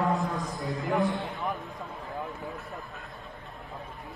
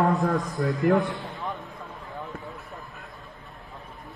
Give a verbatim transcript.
Vamos a Dios.